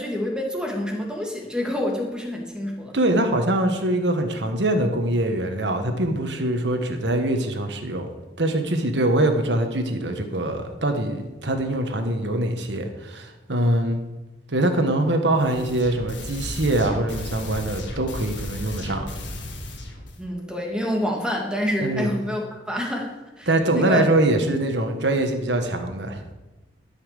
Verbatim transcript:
具体会被做成什么东西，这个我就不是很清楚了。对，它好像是一个很常见的工业原料，它并不是说只在乐器上使用。但是具体对我也不知道它具体的这个到底它的应用场景有哪些。嗯，对，它可能会包含一些什么机械啊或者相关的都可以可能用得上。嗯，对，运用广泛，但是哎呦没有办法。但总的来说也是那种专业性比较强的。